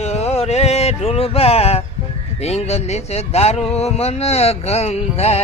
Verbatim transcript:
રે ઢોલબા ઇંગ્લિશ દારૂ મન ગંધા